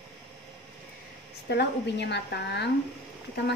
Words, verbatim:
Setelah ubinya matang, kita